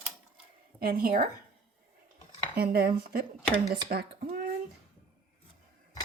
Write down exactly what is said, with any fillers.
in here. And then let me turn this back on.